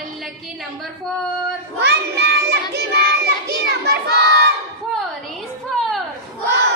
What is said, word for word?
Lucky number four. One lucky man, lucky number four. Four is four. Four.